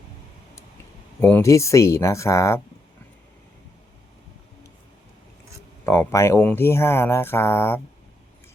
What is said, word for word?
องค์ที่สี่นะครับต่อไปองค์ที่ห้านะครับ